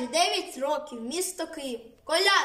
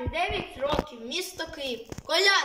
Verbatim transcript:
дев'ять років, місто Київ. Коляда!